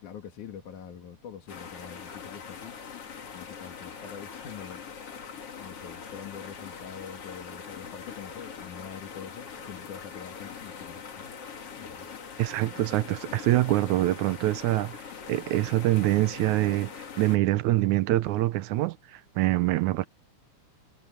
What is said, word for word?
Claro que sirve para algo, todo sirve para algo. Si te gusta así, no te canses. Cada vez que me, no sé, esperando resultados de la parte que no sé, ganar y todo eso, siempre te vas a quedar con Exacto, exacto, est- estoy de acuerdo. De pronto esa, e- esa tendencia de, de medir el rendimiento de todo lo que hacemos me, me, me